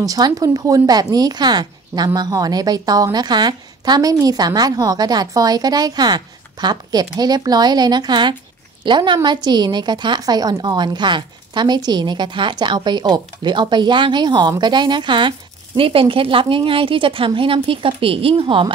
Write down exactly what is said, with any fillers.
ช้อนพูนๆแบบนี้ค่ะนำมาห่อในใบตองนะคะถ้าไม่มีสามารถห่อกระดาษฟอยล์ก็ได้ค่ะพับเก็บให้เรียบร้อยเลยนะคะแล้วนำมาจี่ในกระทะไฟอ่อนๆค่ะถ้าไม่จี่ในกระทะจะเอาไปอบหรือเอาไปย่างให้หอมก็ได้นะคะนี่เป็นเคล็ดลับง่ายๆที่จะทำให้น้ำพริกกะปิยิ่งหอม